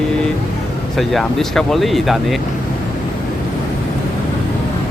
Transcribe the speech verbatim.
สยาม Discovery ตอนนี้